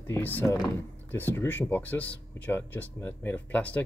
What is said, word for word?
these um, distribution boxes, which are just made of plastic.